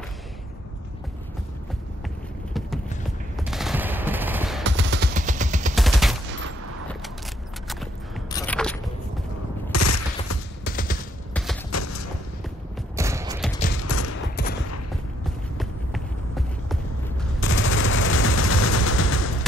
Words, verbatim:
(no speech)